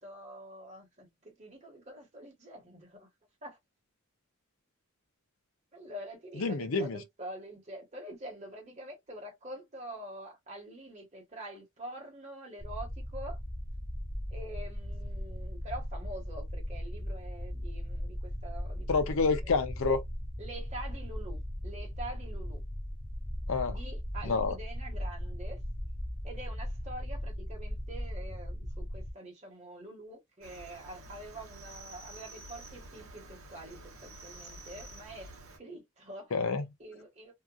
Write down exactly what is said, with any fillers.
sto... Ti, ti dico che cosa sto leggendo. Allora, ti dico Dimmi, che cosa dimmi. sto leggendo. Sto leggendo praticamente un racconto al limite tra il porno, l'erotico, ehm, però famoso perché il libro è di, di questa, di questa Tropico del autrice. Cancro. L'età di Lulu, l'età di Lulu Ah, di no. Almudena Grandes ed è una storia praticamente eh, su questa, diciamo, Lulu che a- aveva, una, aveva dei forti istinti sessuali sostanzialmente, ma è scritto Ok. in, in-